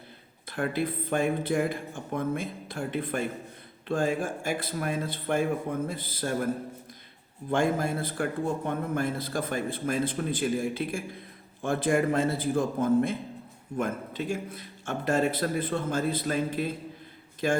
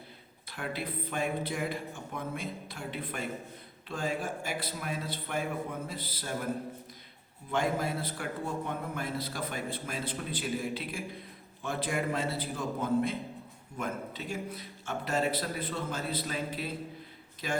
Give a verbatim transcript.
Thirty five Z upon में thirty five, तो आएगा एक्स माइनस फाइव अपॉन में सेवन, वाई माइनस का टू अपॉन में माइनस का फाइव, इस माइनस को नीचे ले आए, ठीक है, और जेड माइनस जीरो अपॉन में वन, ठीक है। अब डायरेक्शन रेशो हमारी इस लाइन के क्या